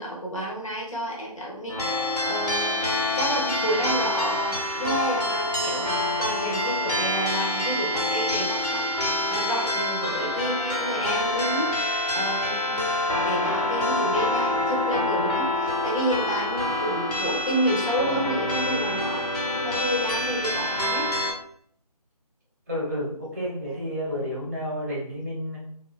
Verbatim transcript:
Đó của bạn năm nay cho em gái của mình. Ờ, chắc là cuối năm đó là nếu mà bạn rảnh thì có thể làm cái buổi cà phê để gặp mặt và trò chuyện với cái người người em của mình ờ, để nói về cái chủ đề mà hạnh phúc lên người đúng. Tại vì hiện tại mình cũng muốn tìm hiểu sâu hơn để mình có thể mà nói, nhưng mà thời gian thì có hạn ấy. Ừ, ừ, ok. Vậy thì bữa để hôm nào rảnh thì mình